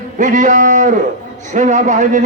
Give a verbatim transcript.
BDR সেনাবাহিনীর